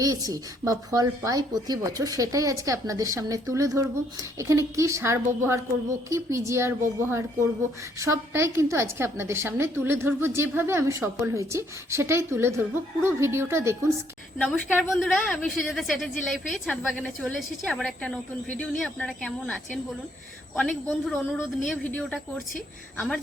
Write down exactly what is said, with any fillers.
পেয়েছি বা ফল পাই প্রতি বছর, সেটাই আজকে আপনাদের সামনে তুলে ধরব। এখানে কি সার ব্যবহার করব, কি পিজিআর ব্যবহার করব, সবটাই কিন্তু আজকে আপনাদের সামনে তুলে ধরব। যেভাবে আমি সফল হয়েছি সেটাই তুলে ধরব। পুরো ভিডিওটা দেখুন। নমস্কার বন্ধুরা, আমি সুজাতা চ্যাটার্জি লাইফে ছাদ বাগানে চলে এসেছি আবার একটা নতুন ভিডিও নিয়ে। আপনারা কেমন আছেন বলুন। অনেক বন্ধুর অনুরোধ নিয়ে ভিডিওটা করছি। আমার